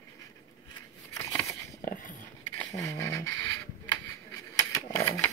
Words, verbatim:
Uh, uh, uh.